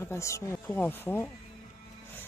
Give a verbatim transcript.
Passion pour enfants.